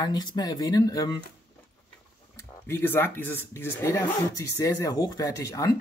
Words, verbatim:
nichts mehr erwähnen. Ähm, wie gesagt, dieses, dieses Leder fühlt sich sehr, sehr hochwertig an.